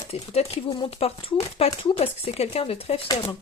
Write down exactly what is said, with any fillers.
Peut-être qu'il vous montre partout, pas tout, parce que c'est quelqu'un de très fier. Donc